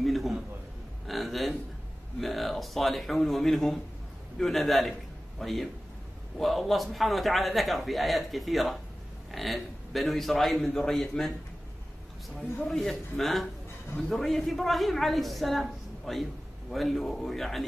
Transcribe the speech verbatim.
منهم زين الصالحون ومنهم دون ذلك. طيب، والله سبحانه وتعالى ذكر في آيات كثيرة يعني بنو إسرائيل من ذرية من؟ من ذرية ما؟ من ذرية إبراهيم عليه السلام. طيب، يعني